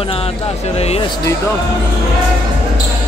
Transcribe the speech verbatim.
Buona, se reies, Lito.